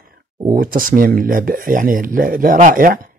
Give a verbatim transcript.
وتصميم يعني رائع.